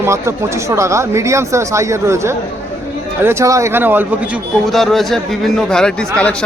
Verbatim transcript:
মাত্র পঁচিশশো টাকা, মিডিয়াম সাইজের রয়েছে। আর এছাড়া এখানে অল্প কিছু কবুতর রয়েছে, বিভিন্ন ভ্যারাইটিস কালেকশন।